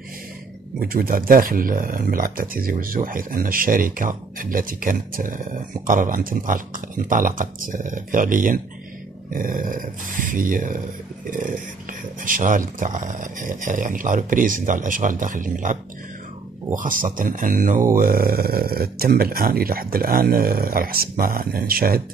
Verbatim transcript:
موجودة داخل الملعب تاع تيزي وزو، حيث أن الشركة التي كانت مقررة أن تنطلق انطلقت فعليا في الأشغال تاع يعني لاربريز تاع الأشغال داخل الملعب، وخاصة أنه تم الآن إلى حد الآن على حسب ما نشاهد